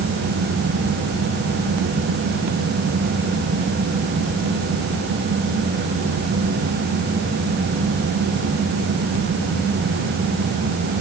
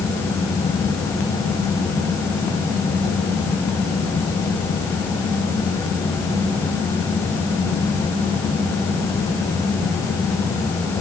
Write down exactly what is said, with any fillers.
(no speech)